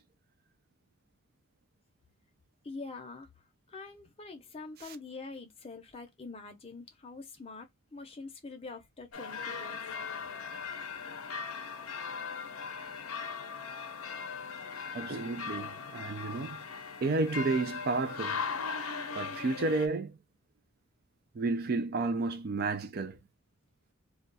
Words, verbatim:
Yeah, and for example, A I itself, like imagine how smart machines will be after twenty years. Absolutely. And you know, A I today is powerful, but future A I will feel almost magical.